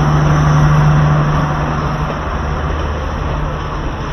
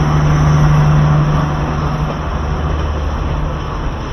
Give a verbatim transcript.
(no speech)